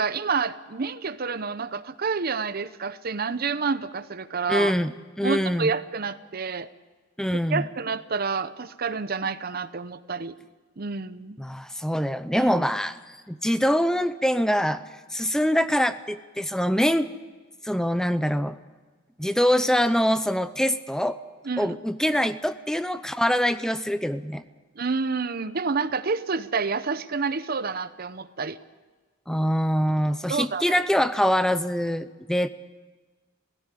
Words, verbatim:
今免許取るのなんか高いじゃないですか。普通に何十万とかするかうら、ん、もうちょっとうん、安くなって、う行きやすん。くなったら助かるんじゃないかなって思ったり。うん。まあ、そうだよ。でもまあ、自動運転が進んだからって言って、その免、そのなんだろう、自動車のそのテストをうん。受けないとっていうのは変わらない気はするけどね。うーん。でもなんかテスト自体優しくなりそうだなって思ったり。ああ、そう、筆記どうだろだけは変わらずで